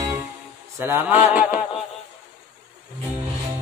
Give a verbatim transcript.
Salamat.